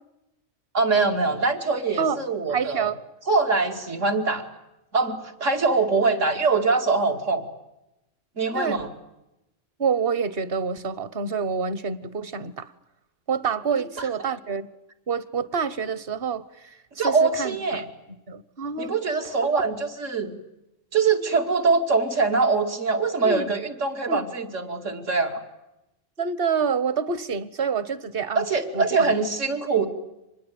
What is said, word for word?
哦，没有没有，篮球也是我排球后来喜欢打。哦，排球我不会打，因为我觉得手好痛。你会对，吗？我我也觉得我手好痛，所以我完全都不想打。我打过一次，我大学我我大学的时候就欧试试看打排青耶，球。你不哦，觉得手腕就是就是全部都肿起来，然后欧青啊？为什么有一个嗯运动可以把自嗯，己折磨成这样啊？真的我都不行，所以我就直接啊，而且而且很我不玩了。辛苦，